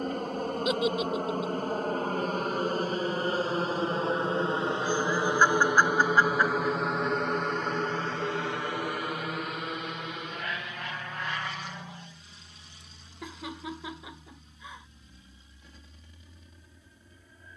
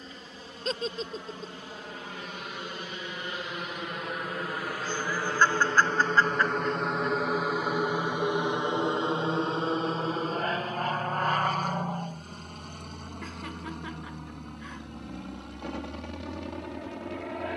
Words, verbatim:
(no speech)